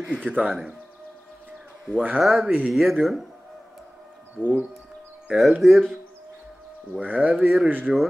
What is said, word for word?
İki tane. Ve hâzihi yedün, bu eldir. Ve hâzihi riclun,